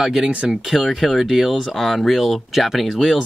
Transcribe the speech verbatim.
getting some killer killer deals on real Japanese wheels.